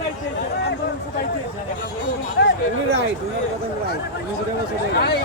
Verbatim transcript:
আন্দোলন